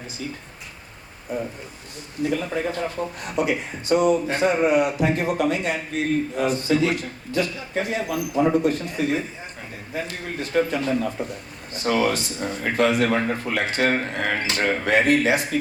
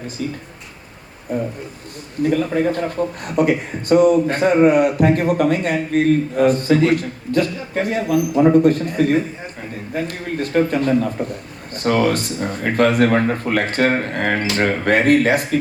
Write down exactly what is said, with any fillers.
Seat uh, निकलना पड़ेगा फिर आपको. Okay, so sir, uh, thank you for coming, and we'll uh, Sanjeev, just can we have one one or two questions for you, and then we will disturb Chandan after that. So uh, it was a wonderful lecture, and uh, very less people